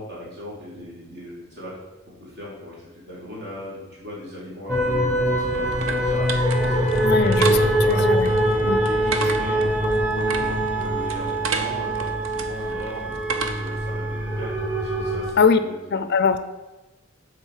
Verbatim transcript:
Par exemple, des, des, ça va, on peut faire pour acheter ta grenade, tu vois, des aliments un peu, des aliments comme ça. Ouais, je vois ce que tu veux dire, ouais. Mmh. Ah oui, alors alors